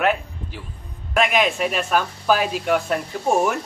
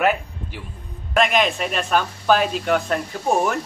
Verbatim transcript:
Alright, jom. Alright guys, saya dah sampai di kawasan kebun.